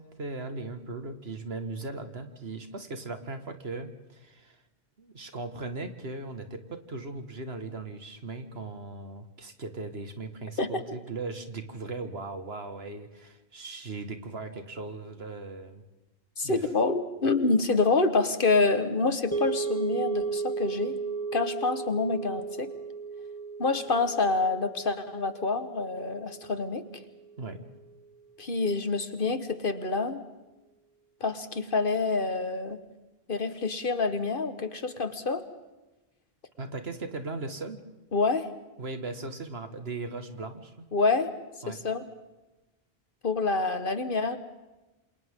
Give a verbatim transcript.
fait aller un peu, là, puis je m'amusais là-dedans. Puis je pense que c'est la première fois que je comprenais qu'on n'était pas toujours obligé d'aller dans les chemins qu'on... qui étaient des chemins principaux, tu sais. Puis là, je découvrais, waouh, waouh, hey, j'ai découvert quelque chose, là. C'est drôle. C'est drôle parce que moi, c'est pas le souvenir de ça que j'ai. Quand je pense au mont mégantic, moi, je pense à l'observatoire euh, astronomique. Ouais. Puis je me souviens que c'était blanc parce qu'il fallait euh, réfléchir la lumière ou quelque chose comme ça. Attends, qu'est-ce qui était blanc, le sol? Ouais, Oui, ben ça aussi, je me rappelle. Des roches blanches. ouais, c'est Ouais. ça. Pour la, la lumière.